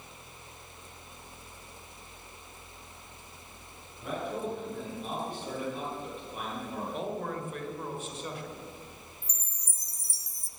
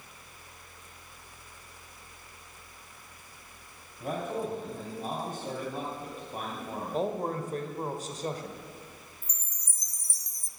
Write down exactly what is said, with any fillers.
Right, oh, and then off we started Hotfoot to find the formula. All were in favor of secession.